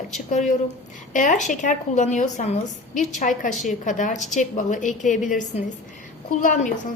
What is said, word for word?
çıkarıyorum. Eğer şeker kullanıyorsanız bir çay kaşığı kadar çiçek balı ekleyebilirsiniz. Kullanmıyorsanız